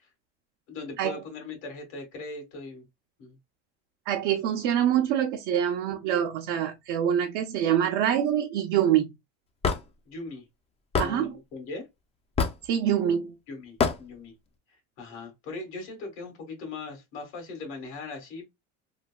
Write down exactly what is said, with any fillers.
donde Ay, puedo poner mi tarjeta de crédito y... mm, aquí funciona mucho lo que se llama, lo- o sea, eh, una que se llama Raidly y Yumi. Yumi. Ajá, ¿Con, con Y? sí, Yumi. Yumi, Yumi. Ajá. Por, e- yo siento que es un poquito más, más fácil de manejar así,